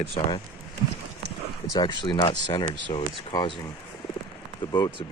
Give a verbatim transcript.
It's on it. It's actually not centered, so it's causing the boat to